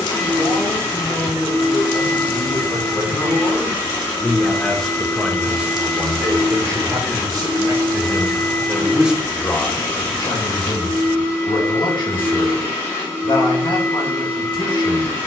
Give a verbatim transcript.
Lena asked the Prime Minister one day if she happened to sit next to him in a whisk drive at the Chinese Recollection Service, that I have my reputation